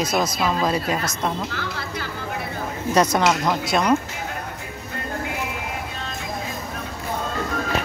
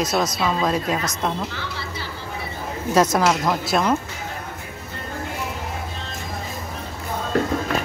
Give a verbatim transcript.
కేశవ స్వామివారి దేవస్థానం దర్శనార్థం వచ్చాము.